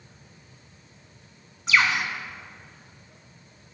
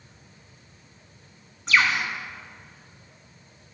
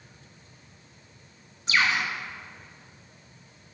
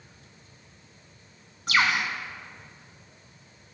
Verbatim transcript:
(no speech)